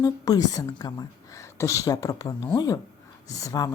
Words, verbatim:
писанками. Тож я пропоную з вами